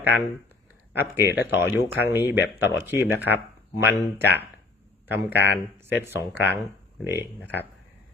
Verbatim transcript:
การอัปเกรดและต่ออายุครั้งนี้แบบตลอดชีพนะครับมันจะทำการเซตสองครั้งนั่นเองนะครับ